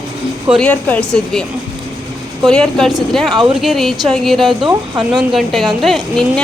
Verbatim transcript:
Courier ಕಳಿಸಿದ್ವಿ. Courier ಕಳಿಸಿದ್ರೆ ಅವ್ರಿಗೆ reach ಆಗಿರೋದು ಹನ್ನೊಂದು ಗಂಟೆಗೆ, ಅಂದರೆ ನಿನ್ನೆ